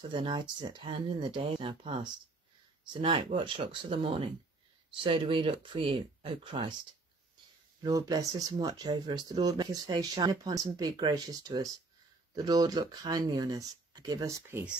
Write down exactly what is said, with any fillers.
for the night is at hand and the day is now past. As the night watch looks for the morning, so do we look for you, O Christ. The Lord bless us and watch over us. The Lord make his face shine upon us and be gracious to us. The Lord look kindly on us and give us peace.